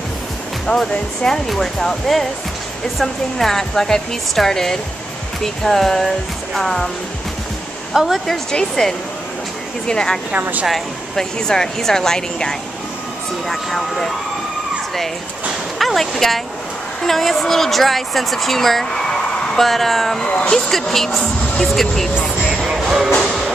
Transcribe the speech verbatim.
Oh, the insanity workout. This is something that Black Eyed Peas started because, um, oh look, there's Jason. He's gonna act camera shy, but he's our he's our lighting guy. See that guy over there today. I like the guy. You know, he has a little dry sense of humor, but um, he's good peeps. He's good peeps.